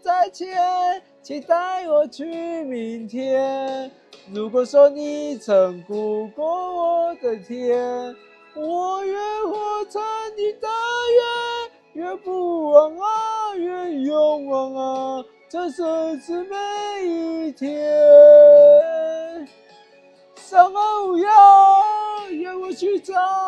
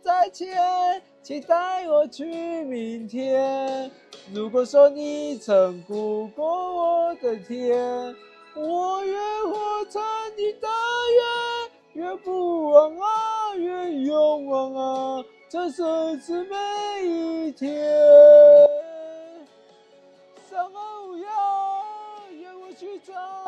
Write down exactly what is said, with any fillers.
再见，请带我去明天。如果说你曾顾过我的天，我愿活成你的愿，愿不忘啊，愿永忘啊，这生死每一天。上岸无恙，愿我去找。